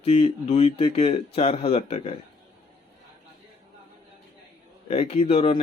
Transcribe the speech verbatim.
দুই থেকে চার হাজার টাকায়। একই ধরনের